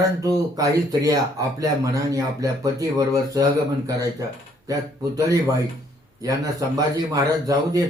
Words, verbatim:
परंतु काही स्त्रिया आपल्या मनाने आपल्या पतीबरोबर सहगमन करायच्या. त्यात पुतळीबाई यांना संभाजी महाराज जाऊ देत